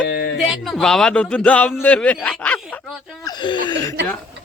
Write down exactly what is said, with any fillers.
বাবা নতুন দাম দেবে।